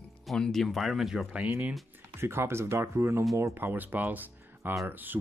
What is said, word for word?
on the environment you're playing in. Three copies of Dark Ruler no more, power spells are super